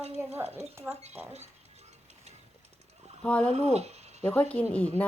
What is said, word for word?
Jag vill ha lite vatten.พอแล้วลูกเดี๋ยวค่อยกินอีกนะ